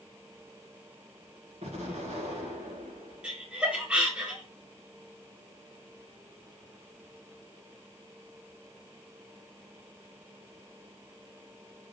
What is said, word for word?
(no speech)